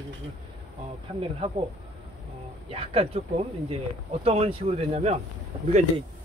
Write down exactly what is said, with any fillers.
어, 판매를 하고 어, 약간 조금 이제 어떤 식으로 됐냐면 우리가 이제